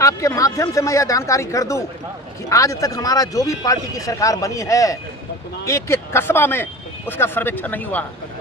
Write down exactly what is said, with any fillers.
आपके माध्यम से मैं यह जानकारी कर दूं कि आज तक हमारा जो भी पार्टी की सरकार बनी है, एक एक कस्बा में उसका सर्वेक्षण नहीं हुआ।